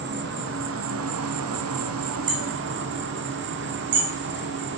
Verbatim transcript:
(no speech)